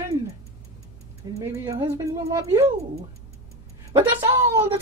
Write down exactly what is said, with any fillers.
And maybe your husband will love you. But that's all the